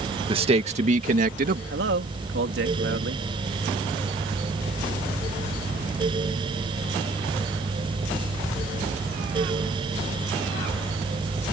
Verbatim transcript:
The stakes to be connected. Hello, called Dick loudly.